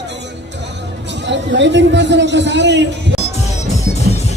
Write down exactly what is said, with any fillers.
lighting person ఒకసారి